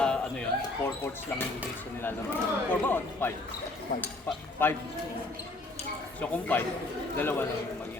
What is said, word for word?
Uh, ano yun? Four courts lang yung gusto nila naman. Four ba o five? Five. Five. So kung five, dalawa lang yung mag